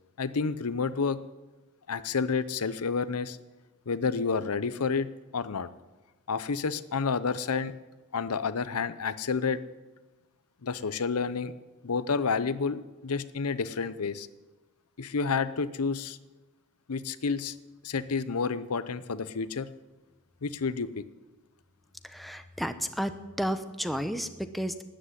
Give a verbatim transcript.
I think remote work accelerates self awareness whether you are ready for it or not. Offices on the other side, on the other hand, accelerate the social learning. Both are valuable just in a different ways. If you had to choose which skills set is more important for the future, which would you pick? That's a tough choice because